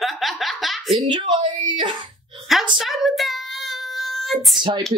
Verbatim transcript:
Enjoy! Have fun with that! Type